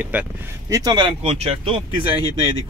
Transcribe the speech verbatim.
Itt van velem Concerto, tizenhét negyedik